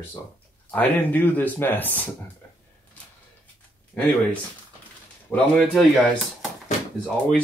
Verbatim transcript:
So I didn't do this mess. Anyways, what I'm going to tell you guys is always